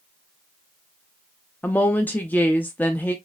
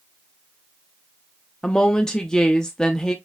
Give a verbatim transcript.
A moment he gazed, then